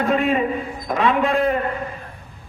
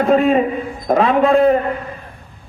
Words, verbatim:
রামগড়ে